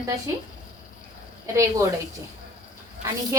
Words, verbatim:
तशी रेघ ओढायची आणि हे